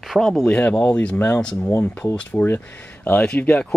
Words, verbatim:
probably have all these mounts in one post for you. Uh, if you've got